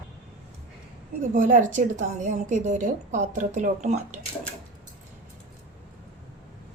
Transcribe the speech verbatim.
ഇതുപോലെ അരച്ചെടുത്താൽ മതി. നമുക്കിതൊരു പാത്രത്തിലോട്ട് മാറ്റാം.